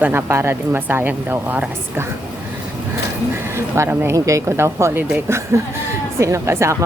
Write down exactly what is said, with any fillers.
na para din masayang daw oras ka. Para ma-enjoy ko daw holiday ko. Sino kasama